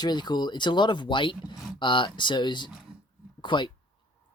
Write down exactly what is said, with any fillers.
It's really cool. It's a lot of white, uh, so it's quite